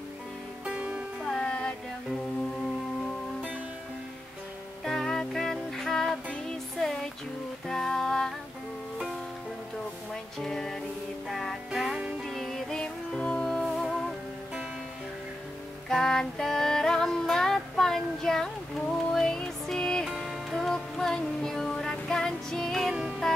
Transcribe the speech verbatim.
padamu, takkan habis sejuta lagu untuk menceritakan dirimu. Kan teramat panjang puisi untuk menyuratkan cinta.